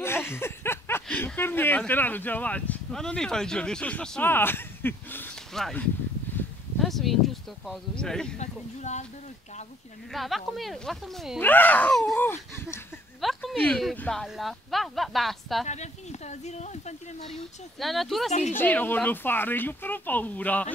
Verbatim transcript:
Per niente, no, non ce la faccio. Ma non devi fare il giro, devi solo stare su. Ah. Vai. Adesso vieni giù sto coso. Vieni. Fate giù l'albero, il cavo, finalmente. Va, va come. Va come. Va come balla. Va, va, basta. Abbiamo finito l'asilo infantile Mariuccia. La natura si ribella. Io voglio fare, io però ho paura.